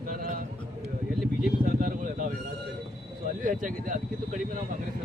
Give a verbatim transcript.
ಸರ್ಕಾರ ಎಲ್ಲಿ ಬಿಜೆಪಿ ಸರ್ಕಾರಗಳು ಇದಾವೆ ರಾಜ್ಯದಲ್ಲಿ, ಸೊ ಅಲ್ಲಿಯೂ ಹೆಚ್ಚಾಗಿದೆ. ಅದಕ್ಕಿಂತ ಕಡಿಮೆ ನಾವು ಕಾಂಗ್ರೆಸ್